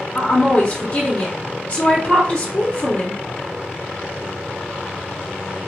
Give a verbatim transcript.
I'm always forgetting it, so I popped a spoonful in.